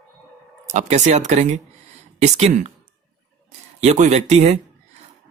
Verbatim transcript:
आप कैसे याद करेंगे? स्किन, यह कोई व्यक्ति है